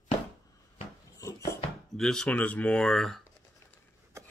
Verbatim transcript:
This one is more